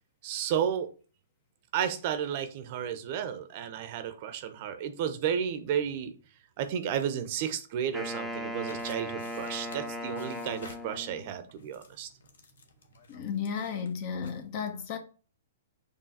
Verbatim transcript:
So I started liking her as well, and I had a crush on her. It was very, very. I think I was in sixth grade or something. It was a childhood crush. That's the only kind of crush I had, to be honest. Yeah, it uh, that's that